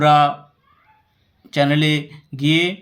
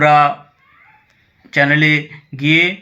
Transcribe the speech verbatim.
আমরা চ্যানেলে গিয়ে